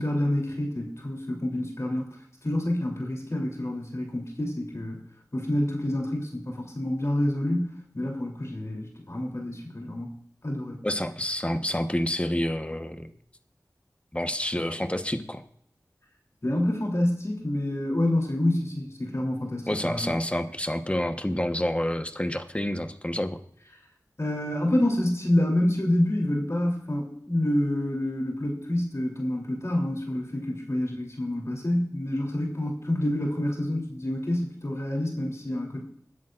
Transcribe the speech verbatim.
super bien écrite et tout se combine super bien. C'est toujours ça qui est un peu risqué avec ce genre de série compliquée, c'est que au final toutes les intrigues sont pas forcément bien résolues, mais là pour le coup j'ai- j'étais vraiment pas déçu, quoi, j'ai vraiment adoré. Ouais, c'est un, c'est un- c'est un peu une série euh, dans le style euh, fantastique, quoi. C'est un peu fantastique, mais euh, ouais non c'est oui si si, c'est clairement Ouais, fantastique c'est un, c'est un, carrément. c'est un, c'est un peu un truc dans le genre euh, Stranger Things, un truc comme ça, quoi. Euh, un peu dans ce style-là, même si au début ils veulent pas, enfin le, le, le plot twist euh, tombe un peu tard hein, sur le fait que tu voyages effectivement dans le passé, mais genre c'est vrai que pendant tout le début de la première saison tu te dis ok c'est plutôt réaliste même s'il y a un côté